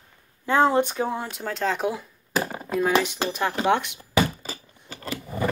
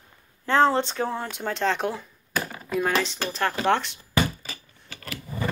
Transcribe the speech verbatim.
Now let's go on to my tackle in my nice little tackle box.